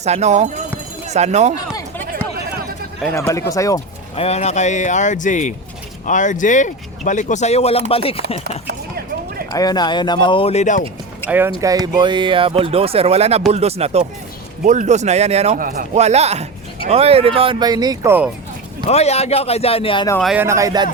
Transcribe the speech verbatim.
Sano? Sano? Ayun na, balik ko sa'yo. Ayun na kay R J. R J, balik ko sa'yo, walang balik. Ayun na, ayun na, mahuli daw. Ayun kay Boy uh, Bulldozer. Wala na, bulldoze na to. Bulldoze na yan, yan o. Wala. Oy, rebound by Nico. Oy, agaw ka dyan, yan o. Ayun na kay Dad